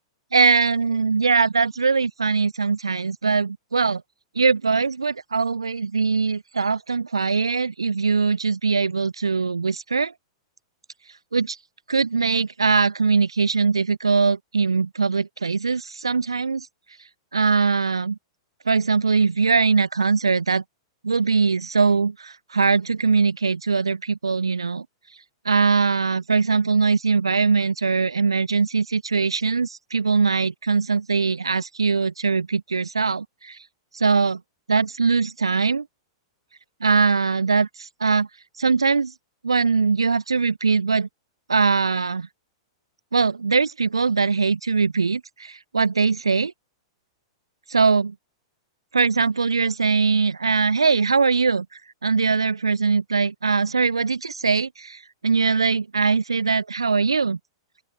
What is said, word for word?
And yeah, that's really funny sometimes. But well, your voice would always be soft and quiet if you just be able to whisper, which could make uh, communication difficult in public places sometimes. Um, for example, if you're in a concert, that will be so hard to communicate to other people, you know. Uh, for example, noisy environments or emergency situations, people might constantly ask you to repeat yourself. So that's lose time. Uh, that's uh, sometimes when you have to repeat what uh, well, there's people that hate to repeat what they say. So for example, you're saying, uh, "Hey, how are you?" And the other person is like, uh, "Sorry, what did you say?" And you're like, "I say that, how are you?"